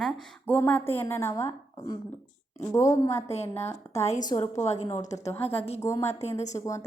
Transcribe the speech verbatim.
ಗೋಮಾತೆಯನ್ನು ನಾವು ಗೋಮಾತೆಯನ್ನು ತಾಯಿ ಸ್ವರೂಪವಾಗಿ ನೋಡ್ತಿರ್ತೇವೆ. ಹಾಗಾಗಿ ಗೋಮಾತೆಯಿಂದ ಸಿಗುವಂಥ